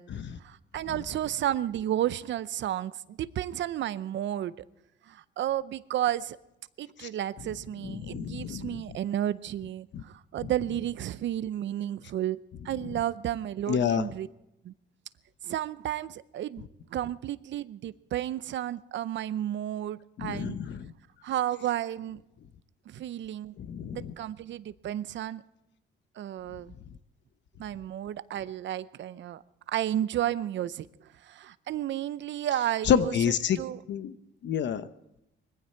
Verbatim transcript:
And also some devotional songs depends on my mood, uh, because it relaxes me, it gives me energy, uh, the lyrics feel meaningful, I love the melody and Yeah. rhythm. Sometimes it completely depends on uh, my mood and how I'm feeling. That completely depends on uh, my mood. I like uh, I enjoy music, and mainly I So used to. basically, yeah.